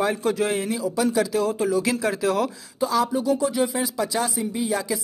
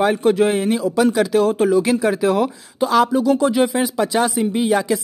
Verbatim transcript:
mobile को जो है यानी ओपन करते हो तो लॉगिन करते हो तो आप लोगों को जो है फ्रेंड्स पचास एम बी या के